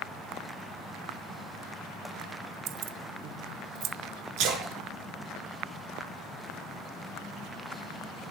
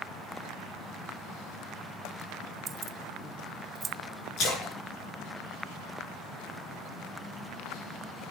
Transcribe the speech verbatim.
(no speech)